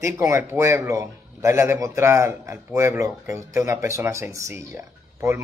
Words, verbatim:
compartir con el pueblo, darle a demostrar al pueblo que usted es una persona sencilla. Por